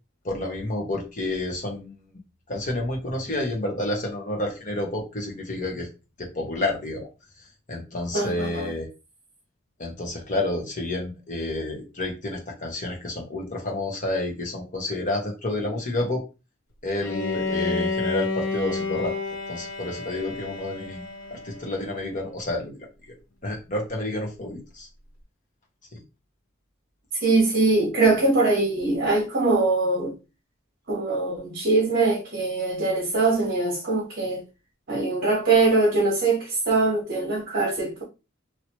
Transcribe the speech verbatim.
por lo mismo, porque son canciones muy conocidas y en verdad le hacen honor al género pop, que significa que, que es popular, digamos. Ujú. Entonces, entonces claro, si bien eh, Drake tiene estas canciones que son ultra famosas y que son consideradas dentro de la música pop, él eh, en general partió haciendo rap. Entonces, por eso te digo que es uno de mis artistas latinoamericanos, o sea, latinoamericanos, norteamericanos favoritos. Sí. Sí, sí, creo que por ahí hay como, como un chisme de que allá en Estados Unidos como que hay un rapero, yo no sé, que estaba metido en la cárcel